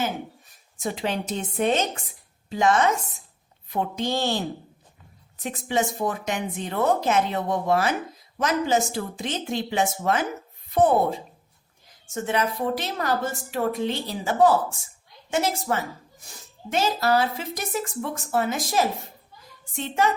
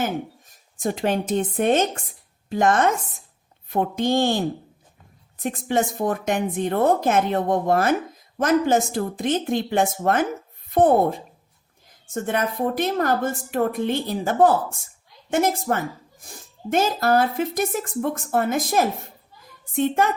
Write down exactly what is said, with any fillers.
So twenty-six plus fourteen. six plus four, ten, zero. Carry over one. one plus two, three. three plus one, four. So there are fourteen marbles totally in the box. The next one. There are fifty-six books on a shelf. Sita